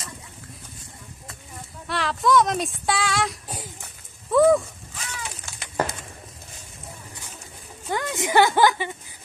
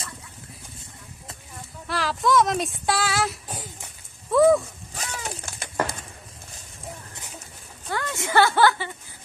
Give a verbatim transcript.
Hapo, mamista. Uh.